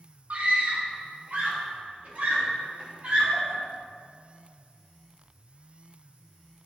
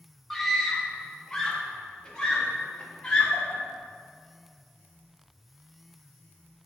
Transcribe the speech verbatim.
(no speech)